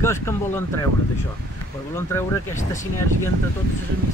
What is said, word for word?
Què és que en volen treure d'això? Volen treure aquesta sinergia entre totes les